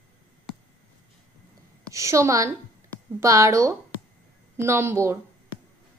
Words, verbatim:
সমান বারো নম্বর।